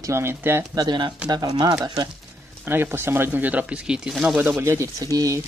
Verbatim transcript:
Ultimamente, eh, datevi una da calmata, cioè non è che possiamo raggiungere troppi iscritti, sennò poi dopo gli haters chi,